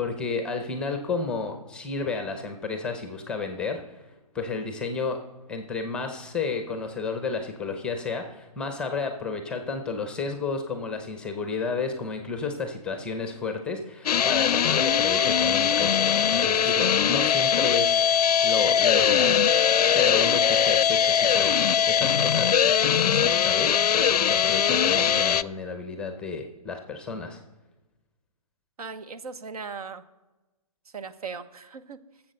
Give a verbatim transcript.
Porque al final, como sirve a las empresas y busca vender, pues el diseño, entre más eh, conocedor de la psicología sea, más sabe aprovechar tanto los sesgos como las inseguridades, como incluso estas situaciones fuertes para sacar el provecho económico. No siempre es lo, lo ideal, pero uno que ejerce precisamente esas cosas, ¿sabes? La vulnerabilidad de las personas. Ay, eso suena, suena feo.